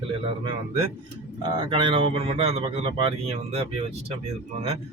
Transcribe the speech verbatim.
எல்லாருமே வந்து கடையில் ஓப்பன் பண்ணிட்டு அந்த பக்கத்தில் பார்க்கிங்கை வந்து அப்படியே வச்சுட்டு அப்படியே இருப்பாங்க.